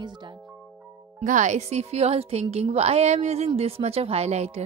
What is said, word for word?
is done. Guys, if you all thinking why I am using this much of highlighter,